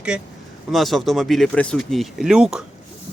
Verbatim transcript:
У нас в автомобілі присутній люк